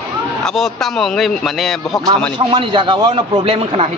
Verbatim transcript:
abo tamo ngai mane bohok samani songmani jaga wa no problem khana